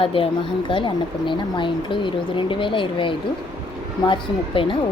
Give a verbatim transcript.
అదే మహంకాళి అన్నపూర్ణైన మా ఇంట్లో ఈరోజు రెండు వేల ఇరవై ఐదు మార్చి ముప్పైన